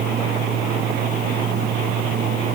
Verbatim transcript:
(no speech)